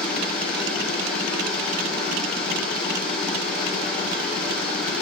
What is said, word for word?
(no speech)